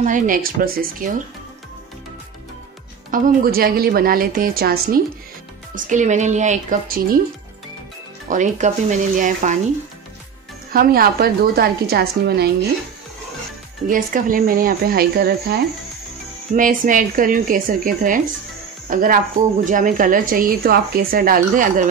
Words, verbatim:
हमारे next process की ओर। अब हम गुजिया के लिए बना लेते हैं चाशनी। उसके लिए मैंने लिया एक कप चीनी और एक कप ही मैंने लिया है पानी। हम यहाँ पर दो तार की चाशनी बनाएंगे। गैस का फ्लेम मैंने यहाँ पे हाई कर रखा है। मैं इसमें ऐड कर रही हूँ केसर के थ्रेड्स। अगर आपको गुजिया में कलर चाहिए तो आप केसर डाल दें, अदरवाइज